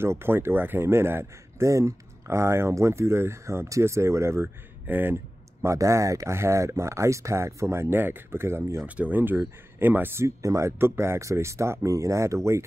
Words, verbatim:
know, point where I came in at. Then I um, went through the um, T S A or whatever, and my bag, I had my ice pack for my neck because I'm, you know, I'm still injured in my suit, in my book bag. So they stopped me, and I had to wait